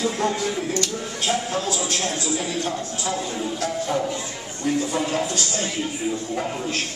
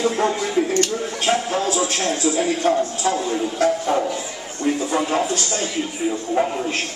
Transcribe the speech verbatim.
Inappropriate behavior, cat calls or chants of any kind tolerated at all. We at the front office thank you for your cooperation.